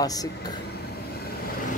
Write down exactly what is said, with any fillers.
classic